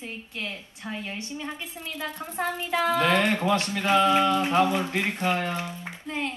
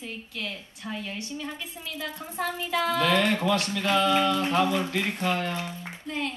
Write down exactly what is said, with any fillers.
수 있게 잘 열심히 하겠습니다. 감사합니다. 네, 고맙습니다. 다음은 리리카 양. 네.